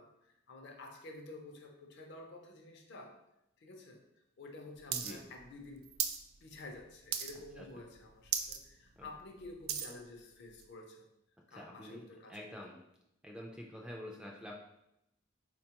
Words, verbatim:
আমাদের আজকের ভিতরে পৌঁছায় পৌঁছায় দেওয়ার কথা জিনিসটা, ঠিক আছে, ওইটা হচ্ছে আমাদের এক দুই দিন পিছায় যাচ্ছে, এরকম হয়েছে আমার সাথে। আপনি কিরকম চ্যালেঞ্জেস ফেস করেছেন? আচ্ছা, আপনি একদম, একদম ঠিক কথাই বলেছেন। আসলে